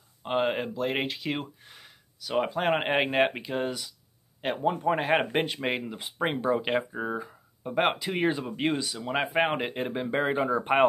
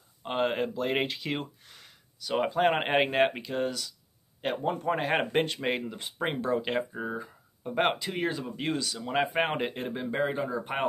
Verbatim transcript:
uh, at Blade H Q. So I plan on adding that because at one point I had a bench made and the spring broke after about two years of abuse, and when I found it, it had been buried under a pile